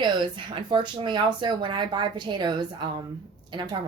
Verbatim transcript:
Unfortunately, also, when I buy potatoes, um, and I'm talking